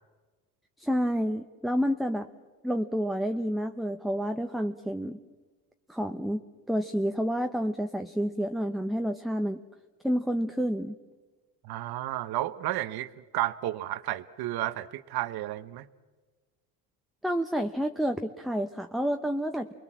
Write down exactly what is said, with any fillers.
ใช่ แล้วมันจะแบบลงตัวได้ดีมากเลย เพราะว่าด้วยความเค็มของตัวชีสเพราะว่าตองจะใส่ชีสเยอะหน่อยทำให้รสชาติมันเข้มข้นขึ้น อ่าแล้วแล้วอย่างนี้คือการปรุงอะฮะใส่เกลือใส่พริกไทยอะไรอย่างนี้ไหมต้องใส่แค่เกลือพริกไทยค่ะแล้วเราต้องก็ใส่